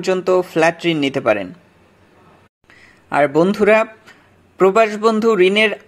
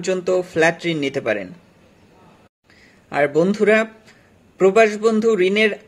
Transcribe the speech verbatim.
পর্যন্ত ফ্ল্যাট ঋণ নিতে পারেন। আর বন্ধুরা, প্রবাস বন্ধু ঋণের